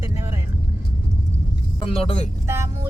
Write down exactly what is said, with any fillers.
തന്നെ പറയണം.